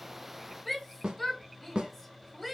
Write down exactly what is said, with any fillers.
Mister Penis, please